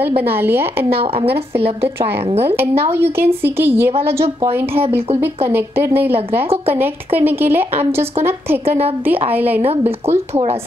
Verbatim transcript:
बना लिया है and now I am gonna fill up the triangle and now you can see कि ये वाला जो पॉइंट है बिल्कुल भी कनेक्टेड नहीं लग रहा है। इसको कनेक्ट करने के लिए I am just gonna thicken up the eyeliner बिल्कुल थोड़ा सा।